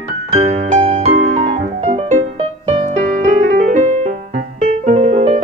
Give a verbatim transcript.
(no speech)